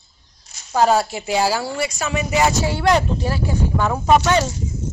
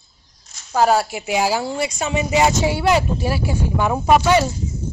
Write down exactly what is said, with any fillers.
Para que te hagan un examen de H I V, tú tienes que firmar un papel